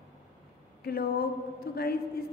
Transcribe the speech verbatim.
Clock. तो guys इस